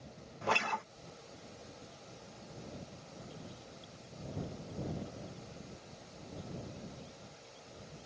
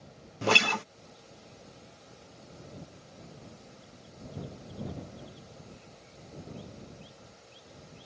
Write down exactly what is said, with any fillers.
(no speech)